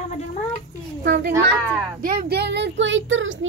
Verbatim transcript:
Sama dengan macet. Sama dengan macet. Dia dia lihat kue terus nih.